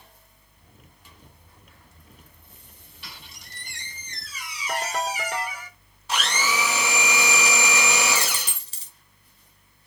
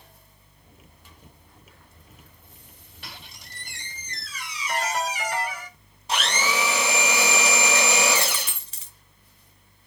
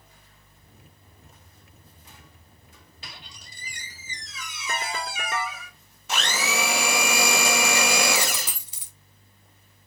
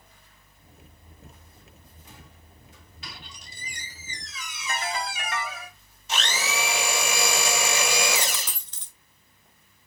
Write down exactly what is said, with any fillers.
(no speech)